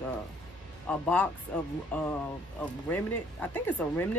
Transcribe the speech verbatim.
uh, a box of uh, of remnant. I think it's a remnant